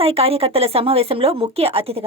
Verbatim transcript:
స్థాయి కార్యకర్తల సమావేశంలో ముఖ్య అతిథిగా